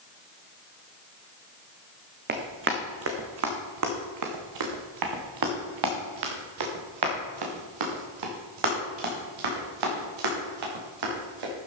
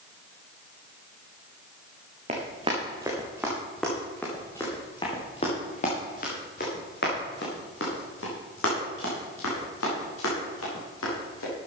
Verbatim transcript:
(no speech)